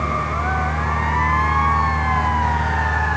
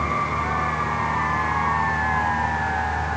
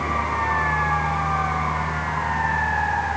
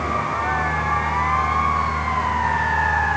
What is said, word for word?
(no speech)